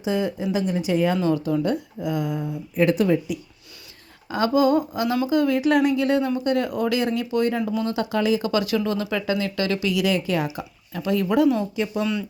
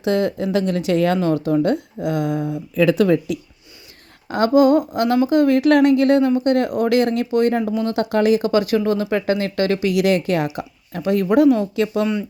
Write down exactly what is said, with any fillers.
എന്തെങ്കിലും ചെയ്യാമെന്ന് ഓർത്തുകൊണ്ട് എടുത്ത് വെട്ടി. അപ്പോൾ നമുക്ക് വീട്ടിലാണെങ്കിൽ നമുക്ക് ഓടി ഇറങ്ങിപ്പോയി രണ്ട് മൂന്ന് തക്കാളിയൊക്കെ പറിച്ചുകൊണ്ട് വന്ന് പെട്ടെന്ന് ഇട്ടൊരു പീരയൊക്കെ ആക്കാം. അപ്പോൾ ഇവിടെ നോക്കിയപ്പം